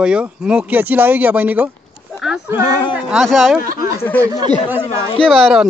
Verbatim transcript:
यो मुख के चिलायो क्या बहिनीको आँसु आयो के भएर